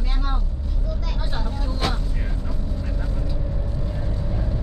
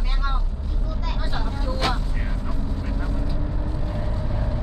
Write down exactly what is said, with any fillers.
Em không? Nó sợ nó chua.